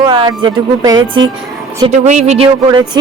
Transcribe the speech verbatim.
আর যেটুকু পেরেছি সেটুকুই ভিডিও করেছি।